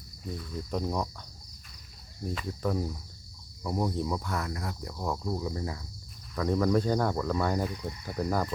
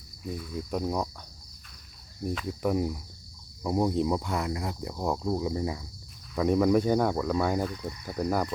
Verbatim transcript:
นี่คือต้นเงาะนี่คือต้นมะม่วงหิมพานต์นะครับเดี๋ยวออกลูกแล้วไม่นานตอนนี้มันไม่ใช่หน้าผลไม้นะทุกคนถ้าเป็นหน้า